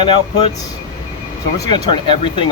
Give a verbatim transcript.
outputs. So we're just going to turn everything